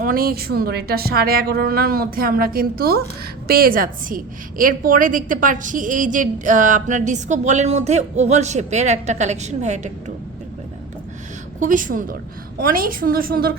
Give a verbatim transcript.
অনেক সুন্দর, এটা সাড়ে এগারোনার মধ্যে আমরা কিন্তু পেয়ে যাচ্ছি। এরপরে দেখতে পাচ্ছি এই যে আপনার ডিস্কো বলের মধ্যে ওভাল শেপের একটা কালেকশন, ভাই এটা একটু বের করে দেন তো, খুবই সুন্দর, অনেক সুন্দর সুন্দর